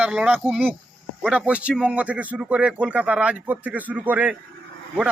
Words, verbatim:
লড়াকু মুখ গোটা পশ্চিমবঙ্গ থেকে শুরু করে কলকাতা রাজপথ থেকে শুরু করে গোটা